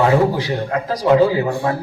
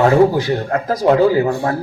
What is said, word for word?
वाढवू कुशल आत्ताच वाढवले मला मान्य